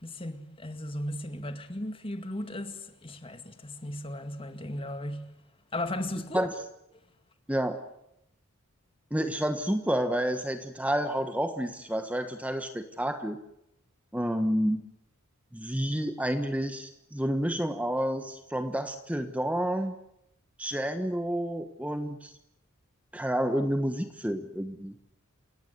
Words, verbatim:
bisschen, also so ein bisschen übertrieben viel Blut ist. Ich weiß nicht, das ist nicht so ganz mein Ding, glaube ich. Aber fandest du es gut? Fand's, ja. Ich fand's super, weil es halt total haut draufmäßig war. Es war halt totales Spektakel. Ähm, wie eigentlich so eine Mischung aus From Dusk Till Dawn, Django und, keine Ahnung, irgendein Musikfilm irgendwie.